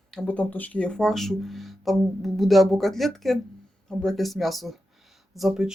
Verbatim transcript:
або там трошки є фаршу, там буде або котлетки, або якесь м'ясо запечу.